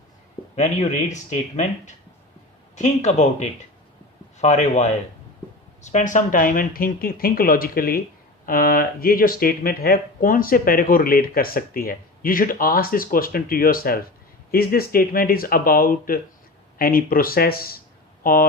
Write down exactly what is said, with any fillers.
when you read statement, think about it for a while. Spend some time and think think logically. uh, ये जो statement है कौन से पैरे को relate कर सकती है. You should ask this question to yourself. Is this statement is about any process or